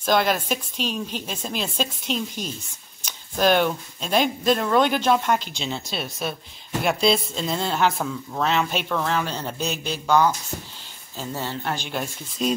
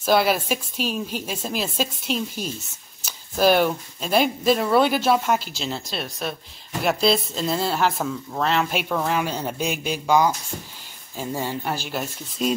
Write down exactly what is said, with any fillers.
So I got a sixteen piece. They sent me a sixteen piece. So, and they did a really good job packaging it too. So we got this, and then it has some round paper around it in a big, big box. And then, as you guys can see,